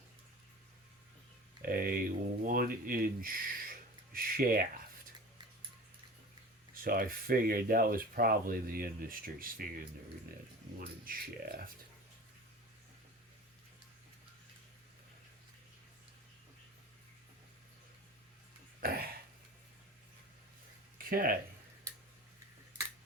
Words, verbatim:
a one inch shaft. So I figured that was probably the industry standard, that one inch shaft. Okay.